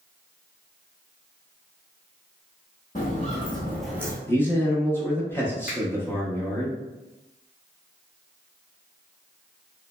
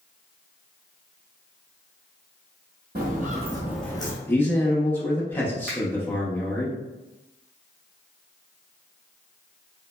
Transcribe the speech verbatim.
These animals were the pests of the farmyard.